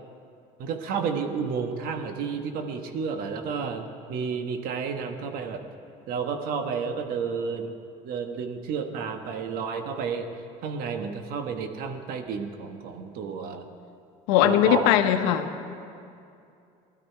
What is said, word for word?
มันก็เข้าไปในอุโมงค์ถ้ำอะที่ที่ก็มีเชือกอะแล้วก็มีมีไกด์นำเข้าไปแบบเราก็เข้าไปแล้วก็เดินเดินดึงเชือกตามไปลอยเข้าไปข้างในเหมือนกับเข้าไปในถ้ำใต้ดินของของตัวโหอันนี้ไม่ได้ไปเลยค่ะ